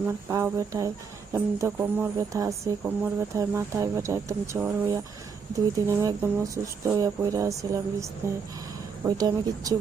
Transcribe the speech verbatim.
আমার পাও ব্যথায় এমনিতে কোমর ব্যথা আছে, কোমর ব্যথায় মাথায় ব্যথা একদম জ্বর হইয়া দুই দিন আমি একদম অসুস্থ হইয়া পড়ে আসছিলাম বিছনায়। ওইটা আমি কিচ্ছু